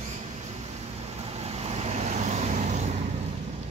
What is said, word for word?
(no speech)